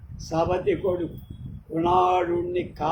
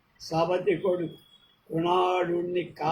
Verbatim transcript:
సబతికుడు కుణాళుణ్ణి కా